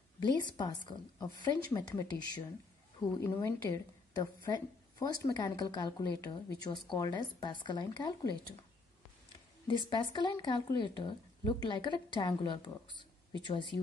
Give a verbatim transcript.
Blaise Pascal, a French mathematician who invented the first mechanical calculator, which was called as Pascaline calculator. This Pascaline calculator looked like a rectangular box, which was used